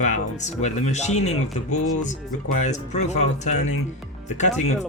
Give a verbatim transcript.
valves, where the machining of the balls requires profile turning, the cutting of